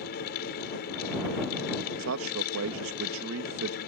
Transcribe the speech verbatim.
Touch of wages which refit